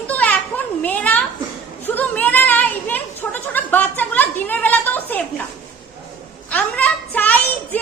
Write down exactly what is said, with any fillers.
কিন্তু এখন মেয়েরা, শুধু মেয়েরা না, ইভেন ছোট ছোট বাচ্চাগুলো দিনের বেলাতেও সেফ না। আমরা চাই যে